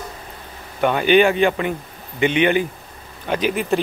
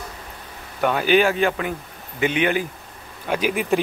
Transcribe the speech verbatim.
ਤਾਂ ਇਹ ਆ ਗਈ ਆਪਣੀ ਦਿੱਲੀ ਵਾਲੀ। ਅੱਜ ਇਹਦੀ